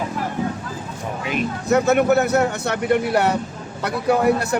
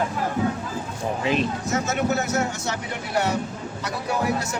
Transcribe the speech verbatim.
Okay. Sir, tanong ko lang sir, sabi daw nila, pag ikaw ay nasa